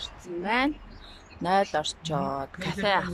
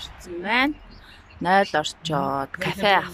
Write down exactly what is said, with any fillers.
Man найд орчоод кафе